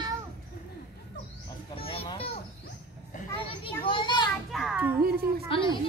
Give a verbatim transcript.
Maskernya mah. Duit sih mas.